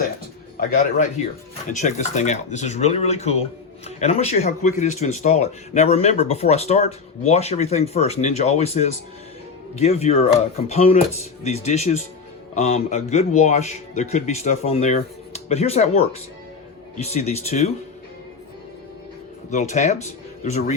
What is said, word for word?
that. I got it right here. And check this thing out. This is really, really cool. And I'm going to show you how quick it is to install it. Now remember, before I start, wash everything first. Ninja always says, give your uh, components, these dishes, um, a good wash. There could be stuff on there. But here's how it works. You see these two little tabs? There's a reason.